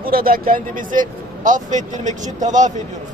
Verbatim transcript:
Burada kendimizi affettirmek için tavaf ediyoruz.